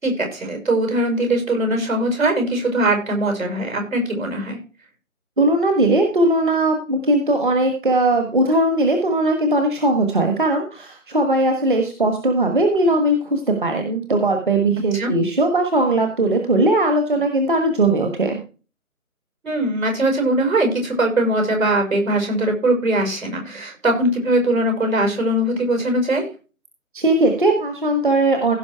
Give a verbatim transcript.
ঠিক আছে। তো উদাহরণ দিলে তুলনা সহজ হয় নাকি শুধু আড্ডা মজার হয়? আপনার কি মনে হয়? তুলনা দিলে তুলনা কিন্তু অনেক আ উদাহরণ দিলে তুলনা কিন্তু অনেক সহজ হয়। কারণ সবাই আসলে স্পষ্টভাবে মিল অমিল খুঁজতে পারেন। তো গল্পের বিশেষ আচ্ছা। দৃশ্য বা সংলাপ তুলে ধরলে আলোচনা কিন্তু আরো জমে ওঠে। হুম, মাঝে, মাঝে মনে হয় কিছু গল্পের মজা বা আবেগ ভাষান্তরে পুরোপুরি আসে না। তখন কিভাবে তুলনা করলে আসল অনুভূতি বোঝানো যায়? সেক্ষেত্রে ভাষান্তরের অর্থ